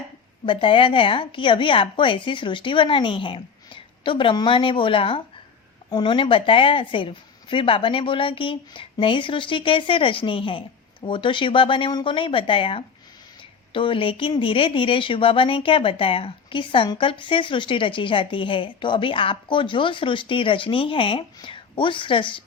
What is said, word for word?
बताया गया कि अभी आपको ऐसी सृष्टि बनानी है। तो ब्रह्मा ने बोला, उन्होंने बताया सिर्फ, फिर बाबा ने बोला कि नई सृष्टि कैसे रचनी है, वो तो शिव बाबा ने उनको नहीं बताया। तो लेकिन धीरे धीरे शिव बाबा ने क्या बताया कि संकल्प से सृष्टि रची जाती है। तो अभी आपको जो सृष्टि रचनी है उस